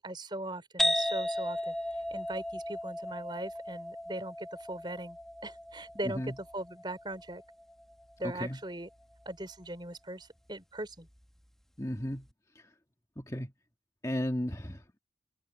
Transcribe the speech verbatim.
I so often, I so, so often invite these people into my life, and they don't get the full vetting. They don't get Mhm. the full b background check. They're Okay. actually a disingenuous person eh, person. Mhm. Okay, and